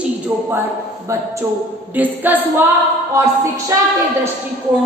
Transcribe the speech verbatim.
चीजों पर बच्चों डिस्कस हुआ और शिक्षा के दृष्टिकोण